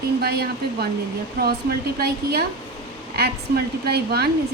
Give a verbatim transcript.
तीन बाई यहाँ पे वन ले लिया, क्रॉस मल्टीप्लाई किया, एक्स मल्टीप्लाई वन